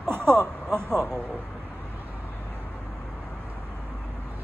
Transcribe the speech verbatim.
Oh, oh.